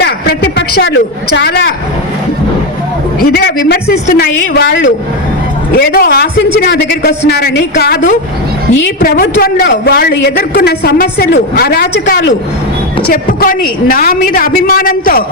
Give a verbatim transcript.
ప్రతిపక్షాలు చాలా ఇదే విమర్శిస్తున్నాయి. వాళ్ళు ఏదో ఆశించిన దగ్గరికి వస్తున్నారని కాదు, ఈ ప్రభుత్వంలో వాళ్ళు ఎదుర్కొన్న సమస్యలు, అరాచకాలు చెప్పుకొని నా మీద అభిమానంతో